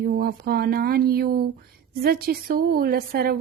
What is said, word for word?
یو افغانان یو زه چې سوله سره